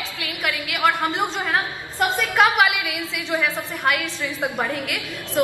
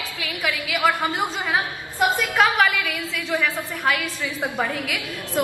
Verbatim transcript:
Explain करेंगे और हम लोग जो है ना सबसे कम वाले रेंज से जो है सबसे हाईएस्ट रेंज तक बढ़ेंगे। सो